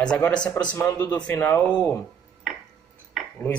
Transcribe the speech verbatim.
Mas agora, se aproximando do final, Luiz